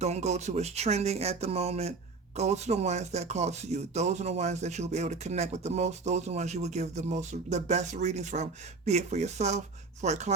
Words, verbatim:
Don't go to what's trending at the moment. Go to the ones that call to you. Those are the ones that you'll be able to connect with the most. Those are the ones you will give the most, the best readings from, be it for yourself, for a client.